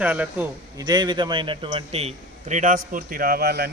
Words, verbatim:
పాఠశాలకు ఇదే విధమైనటువంటి క్రీడాస్ఫూర్తి రావాలని